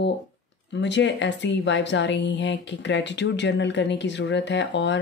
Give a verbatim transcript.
तो मुझे ऐसी वाइब्स आ रही हैं कि ग्रैटिट्यूड जर्नल करने की ज़रूरत है और